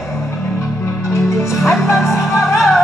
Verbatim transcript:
잘만 살아라.